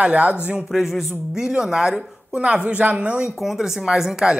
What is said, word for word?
encalhados em um prejuízo bilionário, o navio já não encontra-se mais encalhado.